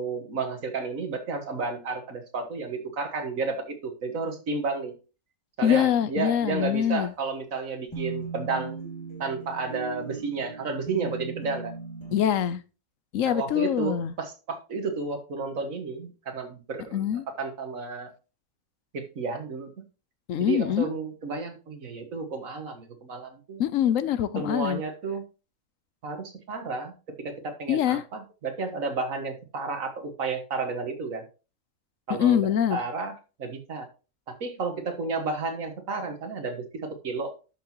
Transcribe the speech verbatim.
menghasilkan ini berarti harus amban harus ada sesuatu yang ditukarkan biar dapat itu, dan itu harus setimbang nih. Iya Misalnya dia iya, dia nggak bisa bener. kalau misalnya bikin pedang tanpa ada besinya, harus ada besinya buat jadi pedang kan. Iya, iya Nah waktu itu, betul. pas waktu itu tuh waktu nonton ini, karena Mhm. bertepatan sama skripsian dulu tuh, jadi Mhm mhm. langsung kebayang, oh iya ya itu hukum alam ya, hukum alam tuh Mhm, bener hukum alam. semuanya tuh harus setara. Ketika kita pengen Iya. apa, berarti harus ada bahan yang setara atau upaya yang setara dengan itu kan. Kalau Mhm, nggak bener. setara, nggak bisa. Tapi kalau kita punya bahan yang setara, misalnya ada besi satu kilo,